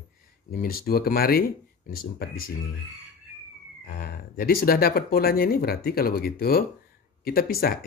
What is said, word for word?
Ini minus dua kemari, minus empat di sini. Nah, jadi sudah dapat polanya ini, berarti kalau begitu kita pisah